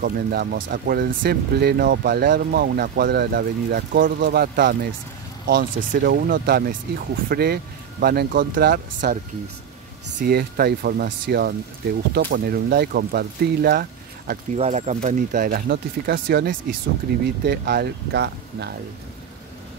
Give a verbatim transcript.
recomendamos. Acuérdense, en pleno Palermo, a una cuadra de la avenida Córdoba, Tames once cero uno, Tames y Jufré, van a encontrar Sarquís. Si esta información te gustó, poner un like, compartila, activar la campanita de las notificaciones y suscríbete al canal.